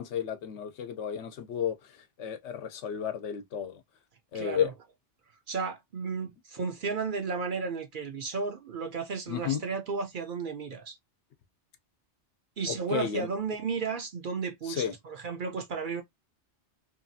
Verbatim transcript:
de la tecnología que todavía no se pudo eh, resolver del todo. Claro. Eh, o sea, funcionan de la manera en la que el visor lo que hace es rastrea uh-huh. tú hacia dónde miras. Y okay. según hacia dónde miras, dónde pulsas. Sí. Por ejemplo, pues para abrir